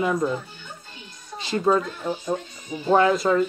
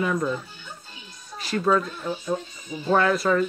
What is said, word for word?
remember, she broke, uh, uh, before I started